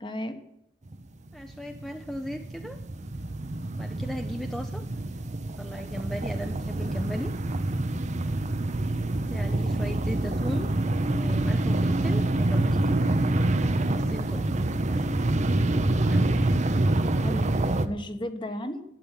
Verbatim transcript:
تمام. مع شوية ملح وزيت كده. بعد كده هتجيبي طاسة طلعي الجمبري ادام بتحبي الجمبري، يعني شوية زيت زيتون وملح وفلفل وبابريكا وفصين توم. مش زبدة يعني؟